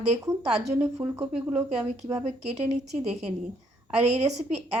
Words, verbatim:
দেখুন তার জন্য ফুলকপিগুলোকে আমি কিভাবে কেটে নিচ্ছি দেখে নিন। আর এই রেসিপি